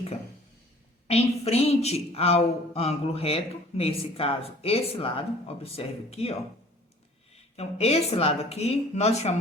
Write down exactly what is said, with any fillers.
fica em frente ao ângulo reto, nesse caso, esse lado, observe aqui, ó. Então, esse lado aqui, nós chamamos